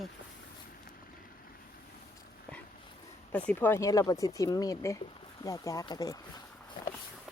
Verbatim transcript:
ปสิพ่อเฮ็ดเราปสิทิมมีดเด้ย่าจ้าก็ได้